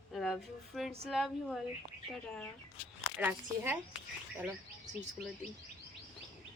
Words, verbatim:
Love you friends, love you all, tata, রাখছি। হ্যাঁ চলো চিপসগুলো দিই।